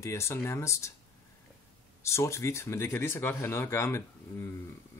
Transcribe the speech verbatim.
Det er så nærmest sort-hvidt, men det kan lige så godt have noget at gøre med,